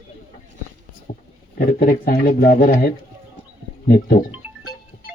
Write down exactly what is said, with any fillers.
खरं तर एक चांगले ब्लॉगर आहेत. निघतो.